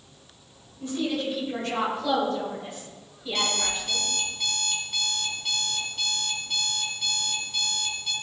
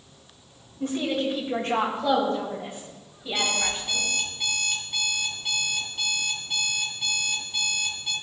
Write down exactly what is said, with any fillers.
And see that you keep your jaw closed over this, he added harshly.